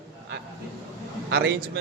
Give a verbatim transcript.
arrangement